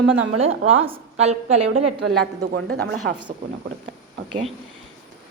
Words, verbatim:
അപ്പോൾ നമ്മൾ റാ കൽക്കലയുടെ ലെറ്റർ അല്ലാത്തത് കൊണ്ട് നമ്മൾ ഹാഫ് സുക്കൂന കൊടുക്കുക. ഓക്കെ,